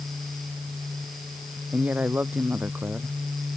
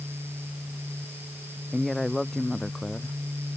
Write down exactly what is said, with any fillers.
And yet I loved your mother, Claude.